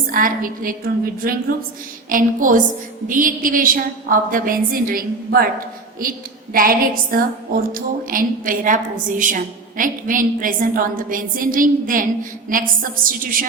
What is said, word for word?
are electron withdrawing groups and cause deactivation of the benzene ring, but it directs the ortho and para position. Right? When present on the benzene ring, then next substitution